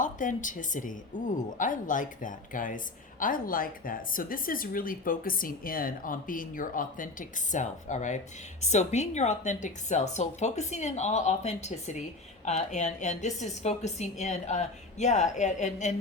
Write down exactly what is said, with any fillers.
Authenticity. Ooh, I like that, guys. I like that. So this is really focusing in on being your authentic self, all right? So being your authentic self. So focusing in on authenticity, uh, and, and this is focusing in, uh, yeah, and, and, and